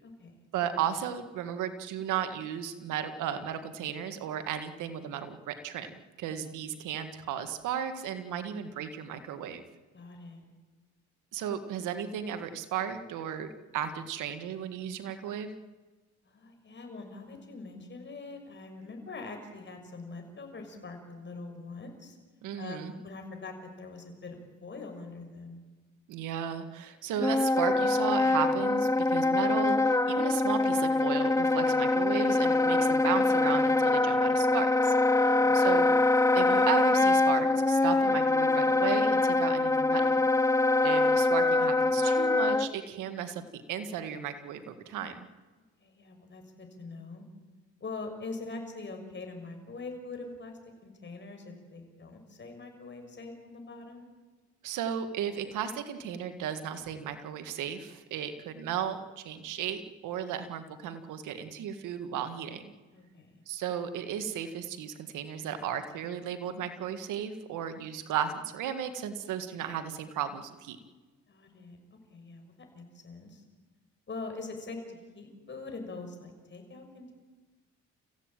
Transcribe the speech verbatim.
But also remember, do not use med uh, metal containers or anything with a metal ri trim, 'cause these can cause sparks and might even break your microwave. So, has anything ever sparked or acted strangely when you use your microwave? Mhm. Yeah. So that spark you saw happens because metal, even a small piece like foil, reflects microwaves and makes them bounce around until they jump out as sparks. So if you ever see sparks, stop the microwave right away and take out anything metal. If the sparking happens too much, it can mess up the inside of your microwave over time. So, if a plastic container does not say microwave safe, it could melt, change shape, or let harmful chemicals get into your food while heating. So, it is safest to use containers that are clearly labeled microwave safe or use glass and ceramic since those do not have the same problems with heat.